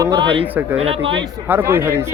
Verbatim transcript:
डोंगर खरीद सकते हो, ठीक है, हर कोई खरीद सकता है।